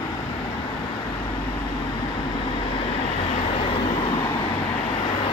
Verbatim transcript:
(no speech)